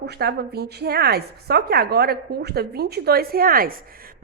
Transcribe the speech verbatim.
custava vinte reais, só que agora custa vinte e dois reais.